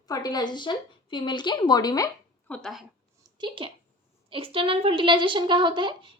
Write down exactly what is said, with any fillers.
Fertilisation female के body में होता है। ठीक है, एक्सटर्नल फर्टिलाइजेशन क्या होता है?